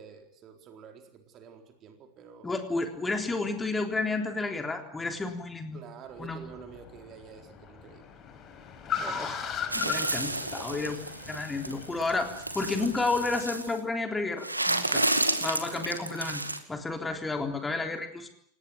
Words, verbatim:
se, se regularice, que pasaría mucho tiempo, pero Hu- hubiera hubiera sido bonito ir a Ucrania antes de la guerra, hubiera sido muy lindo. claro, yo Una, tenía un amigo que vivía allá y decía que era increíble. me hubiera encantado ir a Ucrania, te lo juro ahora, porque nunca va a volver a ser la Ucrania de preguerra, nunca. Va, va a cambiar completamente, va a ser otra ciudad cuando acabe la guerra incluso.